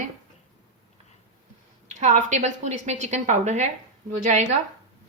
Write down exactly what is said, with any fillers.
Half table spoon इसमें chicken powder है, वो जाएगा।